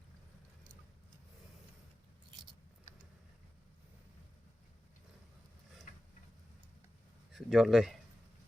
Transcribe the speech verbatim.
สุดยอดเลย